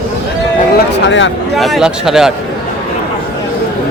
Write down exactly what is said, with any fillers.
এক লাখ সাড়ে আট এক লাখ সাড়ে আট